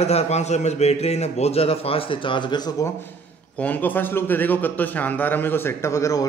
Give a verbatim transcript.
हज़ार पाँच सौ एम एच बैटरी इन्हें बहुत ज़्यादा फास्ट चार्ज कर सको। फोन को फर्स्ट लुक तो देखो कतो शानदार है। मेरे को सेटअप वगैरह